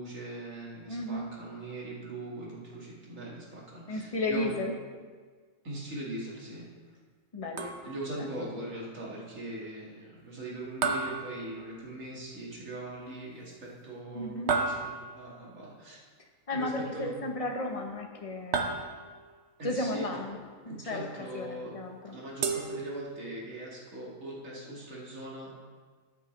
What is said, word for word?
luce spaccano, neri, blu e tutte luci belle spaccano. In stile Li ho diesel? in stile diesel, sì. Belli, Li ho usati belli. poco in realtà perché li ho usati per un giro e poi non li ho più messi e ce li ho lì, li aspetto Mh-mh. l'occasione. Ah, vado. Eh, Io ma perché sei aspetto sempre a Roma, non è che Eh cioè siamo sì, là, più non non più che c'è l'occasione più che altro la altro. maggior parte delle volte che esco o es o sto in zona